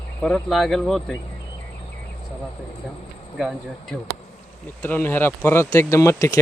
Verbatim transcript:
परत लागेल बहुतेक. चला आता एकदम गांजा ठेवू. मित्रांनो ह्याला परत एकदम मट्टी